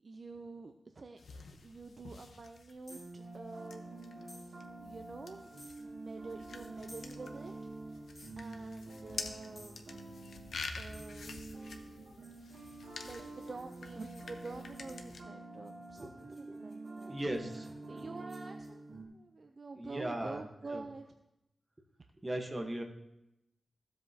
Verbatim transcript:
you say you do a minute um, you know meddle you meddle with it, and uh, uh, like the dom maybe the domino effect or something like that. Yes. You wanna add something? Go go Yeah. go go So, ahead. yeah, sure. You